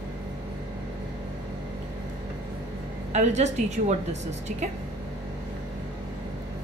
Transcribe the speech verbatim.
I will just teach you what this is, ठीक है?